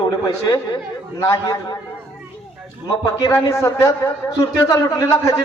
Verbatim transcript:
एवढे पैसे नाहीत। मग फकीरांनी सध्या सुरतेचा लुटलेला खजिना